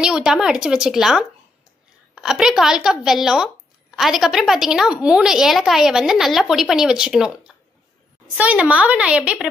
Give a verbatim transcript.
தண்ணி ஊற்றாமல் அடித்து வச்சுக்கலாம். அப்புறம் கால் கப் வெல்லம், அதுக்கப்புறம் பார்த்தீங்கன்னா மூணு ஏலக்காயை வந்து நல்லா பொடி பண்ணி வச்சுக்கணும். ஸோ இந்த மாவை நான் எப்படி